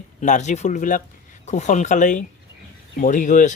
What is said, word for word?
নাৰ্জী ফুলবিলাক খুব সোনকালেই মৰি গৈ আছে।